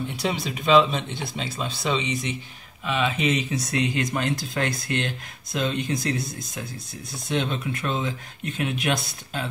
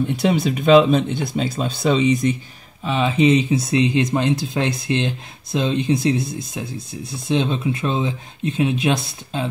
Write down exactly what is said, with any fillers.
In terms of development, it just makes life so easy. Uh, here you can see, here's my interface here, so you can see this, it says it's, it's a servo controller. You can adjust uh,